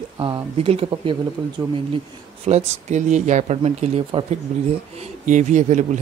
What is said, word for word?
Beagle का puppy available जो mainly flats के लिए या अपार्टमेंट के लिए परफेक्ट ब्रीड है, ये भी अवेलेबल है।